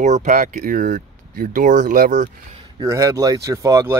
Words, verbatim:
door pack, your your door lever, your headlights, your fog lights.